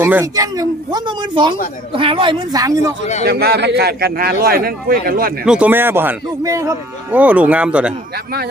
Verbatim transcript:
ผมแจ้งผมประมาณสองห้าร้อยหมื่นสามอยู่เนาะแต่ว่ามันขาดกันห้าร้อยนั่นคุยกันล้วนเนี่ยลูกตัวแม่บ่หันลูกแม่ครับโอ้ลูกงามตัวเนี่ย